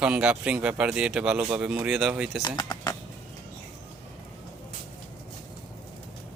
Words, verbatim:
এখন গাফরিং পেপার দিয়ে এটা ভালোভাবে মুড়িয়ে দেওয়া হইতেছে।